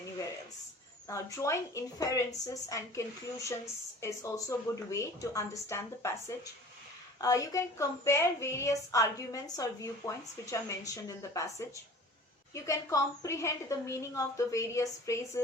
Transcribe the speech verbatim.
anywhere else. Now, drawing inferences and conclusions is also a good way to understand the passage. Uh, you can compare various arguments or viewpoints which are mentioned in the passage. You can comprehend the meaning of the various phrases